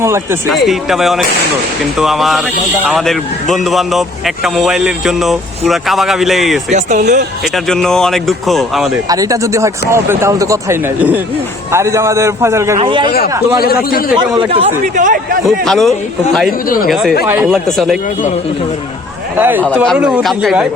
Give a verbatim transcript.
লাগতেছে আজকে ঈদটা ভাই অনেক সুন্দর, কিন্তু আমার আমাদের বন্ধু বান্ধব একটা মোবাইলের জন্য পুরো কাবাকাবি লেগে গেছে, এটার জন্য অনেক দুঃখ আমাদের। আর এটা যদি হয় খাওয়া পেয়ে তাহলে তো কথাই নাই। আর এই যে আমাদের ফয়সাল কাকু, তোমাকে কেমন লাগতেছে? খুব ভালো, খুব ফাইন, ঠিক আছে, ভালো লাগতেছে অনেক। তোমার অনুভূতি কি ভাই?